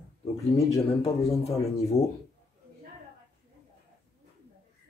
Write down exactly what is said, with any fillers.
Donc limite, j'ai même pas besoin de faire le niveau.